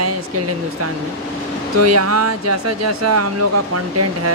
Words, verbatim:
Skilled Hindustan में। तो यहाँ जैसा जैसा हम लोग का कंटेंट है